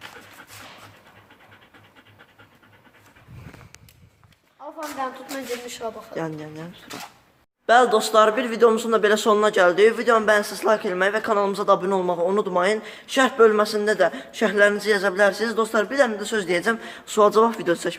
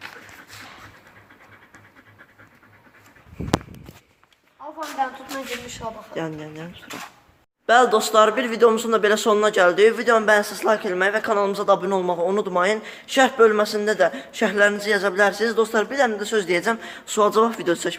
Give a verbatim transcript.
Yan yan yan sürəm. Bəli dostlar, bir videomuzun da belə sonuna gəldik. Videonu bəyənsiniz, like eləməyi və kanalımıza da abunə olmağı unutmayın. Şərh bölməsində də şərhlərinizi yaza bilərsiniz. Dostlar, bir dənə də söz deyəcəm. Sual cavab videosu çəkmək